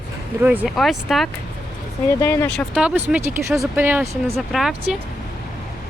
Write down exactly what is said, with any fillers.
Друзі, ось так виглядає наш автобус. Ми тільки що зупинилися на заправці.